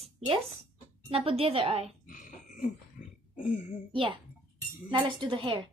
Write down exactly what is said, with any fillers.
Yes? Now put the other eye. Yeah. Now let's do the hair.